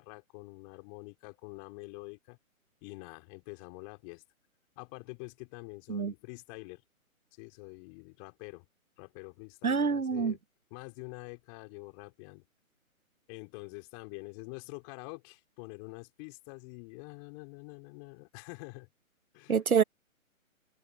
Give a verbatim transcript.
con una armónica, con una melódica y nada, empezamos la fiesta. Aparte pues que también soy freestyler, sí, soy rapero, rapero freestyler, Ah, hace más de una década llevo rapeando. Entonces también ese es nuestro karaoke, poner unas pistas y... ah, na, na, na, na, na. qué chévere.